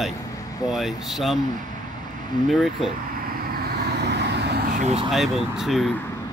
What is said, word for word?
by some miracle, she was able to